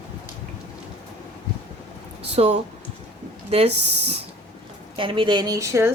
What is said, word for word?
So this can be the initials